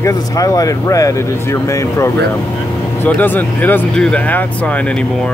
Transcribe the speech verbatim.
Because it's highlighted red, it is your main program. So it doesn't it doesn't do the at sign anymore.